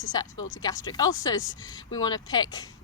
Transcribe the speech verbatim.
susceptible to gastric ulcers. We want to pick